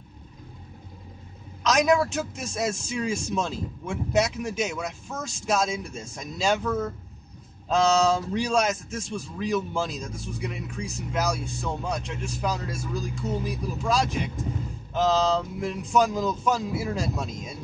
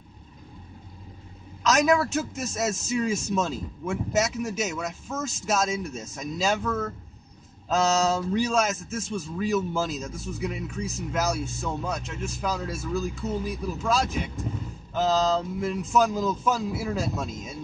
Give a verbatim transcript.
I never took this as serious money. When back in the day, when I first got into this, I never um, realized that this was real money, that this was going to increase in value so much. I just found it as a really cool, neat little project, um, and fun little fun internet money. And